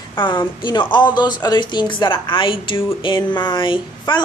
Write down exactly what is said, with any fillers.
um, you know, all those other things that I do in my final